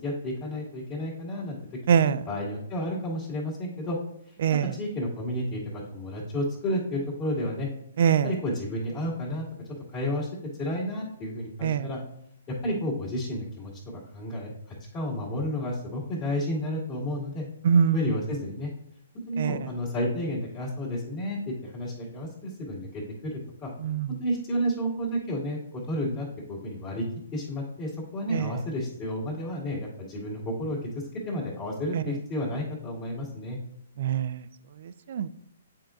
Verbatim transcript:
やっていかないといけないかななんて時もね、ええ、場合によってはあるかもしれませんけど、やっぱええ、地域のコミュニティとか友達を作るっていうところではね、ええ、やっぱりこう自分に合うかなとか、ちょっと会話をしてて辛いなっていう風にええ、感じたら、やっぱりこうご自身の気持ちとか考え、価値観を守るのがすごく大事になると思うので、う無理をせん、ずにね、本当にもうあええ、の最低限だけ、あ、そうですねって言って話だけ合わせてすぐ抜けてくるとか、うん、本当に必要な情報だけをね、こう取るんだってこういう風に割り切ってしまって、そこはね、合わせええ、る必要まではね、やっぱ自分の心を傷つけてまで合わせるっていうええ、必要はないかと思いますね。ええ、そうですよ